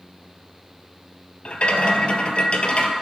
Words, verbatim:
(no speech)